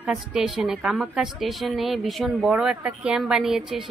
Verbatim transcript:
স্টেশনে কামাখ্যা স্টেশনে ভীষণ বড় একটা ক্যাম্প বানিয়েছে।